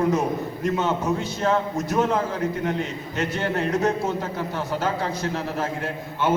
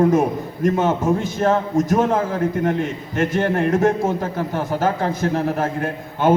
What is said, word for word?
ನಿಮ್ಮ ಭವಿಷ್ಯ ಉಜ್ವಲ ರೀತಿಯಲ್ಲಿ ಹೆಜ್ಜೆಯನ್ನು ಇಡಬೇಕು ಅಂತಕ್ಕಂಥ ಸದಾಕಾಂಕ್ಷೆ ನನ್ನದಾಗಿದೆ.